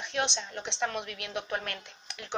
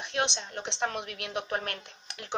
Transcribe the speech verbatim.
contagiosa lo que estamos viviendo actualmente. El